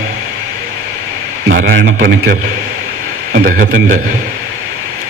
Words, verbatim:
നാരായണ പണിക്കർ അദ്ദേഹത്തിൻ്റെ